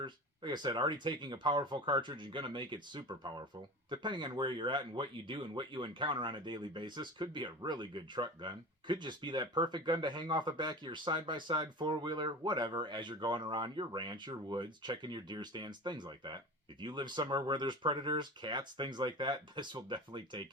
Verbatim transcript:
Like I said, already taking a powerful cartridge and going to make it super powerful. Depending on where you're at and what you do and what you encounter on a daily basis, could be a really good truck gun. Could just be that perfect gun to hang off the back of your side-by-side, four-wheeler, whatever, as you're going around your ranch, your woods, checking your deer stands, things like that. If you live somewhere where there's predators, cats, things like that, this will definitely take